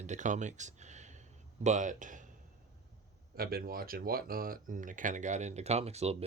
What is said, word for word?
into comics, but I've been watching Whatnot, and I kind of got into comics a little bit.